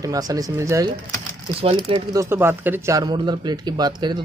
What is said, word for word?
में आसानी से मिल जाएगी। इस वाली प्लेट की दोस्तों बात करें, चार मॉडुलर प्लेट की बात करें तो